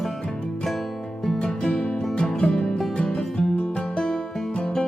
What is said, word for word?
(no speech)